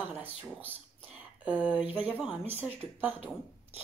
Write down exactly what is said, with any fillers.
par la source. Euh, il va y avoir un message de pardon